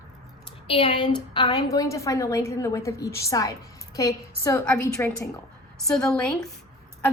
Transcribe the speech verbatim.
and I'm going to find the length and the width of each side, okay? So of each rectangle. So the length